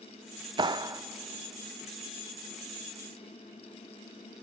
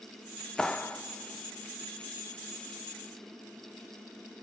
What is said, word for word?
(no speech)